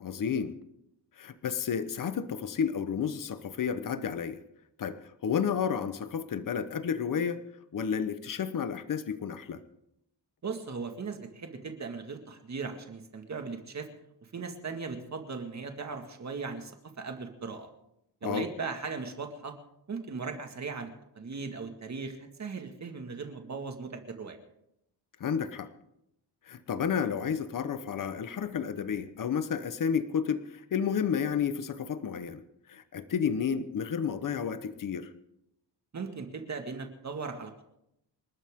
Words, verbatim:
عظيم. بس ساعات التفاصيل أو الرموز الثقافية بتعدي عليا. طيب هو أنا أقرأ عن ثقافة البلد قبل الرواية ولا الاكتشاف مع الأحداث بيكون أحلى؟ بُص، هو في ناس بتحب تبدأ من غير تحضير عشان يستمتعوا بالاكتشاف، وفي ناس تانية بتفضّل إن هي تعرف شوية عن الثقافة قبل القراءة. لو لقيت آه. بقى حاجة مش واضحة، ممكن مراجعة سريعة عن التقاليد أو التاريخ هتسهّل الفهم من غير ما تبوّظ متعة الرواية. عندك حق. طب أنا لو عايز أتعرف على الحركة الأدبية أو مثلا أسامي الكتب المهمة يعني في ثقافات معينة، أبتدي منين من غير ما أضيع وقت كتير؟ ممكن تبدأ بإنك تدوّر على